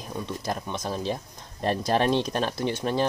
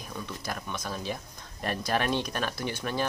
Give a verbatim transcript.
untuk cara pemasangan dia. Dan cara nih kita nak tunjuk sebenarnya